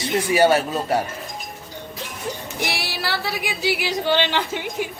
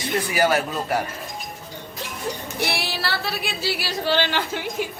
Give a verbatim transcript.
এগুলো কার? এনাদেরকে জিজ্ঞেস করেন আমি